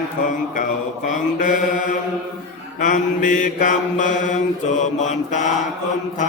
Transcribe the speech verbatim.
ของเก่าของเดิมอันมีกำเมืองโจมอนตาคนไทย